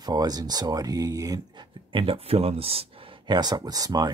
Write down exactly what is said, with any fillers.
fires inside here. You end up filling this house up with smoke.